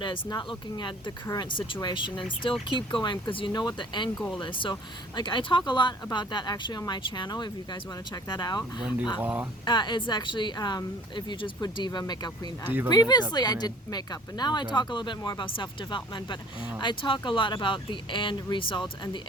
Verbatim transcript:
is not looking at the current situation and still keep going because you know what the end goal is. So like I talk a lot about that actually on my channel if you guys want to check that out. Wendy Law. Uh, uh, it's actually um, if you just put Diva Makeup Queen. Diva uh, previously makeup I did makeup, but now okay. I talk a little bit more about self-development, but uh-huh. I talk a lot about the end result and the